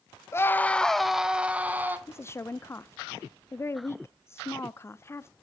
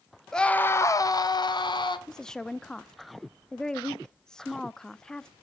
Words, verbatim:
Ah! It's a Sherwin cough. A very weak, small cough, half